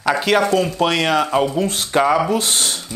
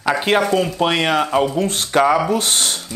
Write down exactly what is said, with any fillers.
Aqui acompanha alguns cabos,